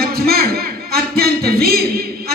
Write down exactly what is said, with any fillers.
लक्ष्मण अत्यंत वीर